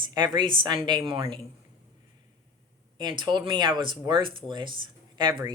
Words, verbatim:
every Sunday morning and told me I was worthless every